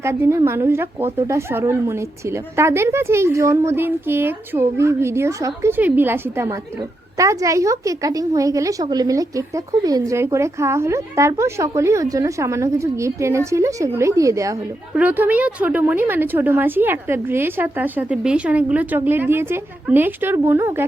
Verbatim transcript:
আগেকার দিনের মানুষরা কতটা সরল মনের ছিল, তাদের কাছে এই জন্মদিন, কেক, ছবি, ভিডিও সব কিছুই বিলাসিতা মাত্র। তা যাই হোক, কেক কাটিং হয়ে গেলে সকলে মিলে কেকটা খুব এনজয় করে খাওয়া হলো। তারপর সকলেই ওর জন্য সামান্য কিছু গিফট এনেছিল, সেগুলোই দিয়ে দেওয়া হলো। প্রথমেই ওর ছোট মনি মানে ছোট মাসি একটা ড্রেস আর তার সাথে বেশ অনেকগুলো চকলেট দিয়েছে। নেক্সট ওর বোনও ওকে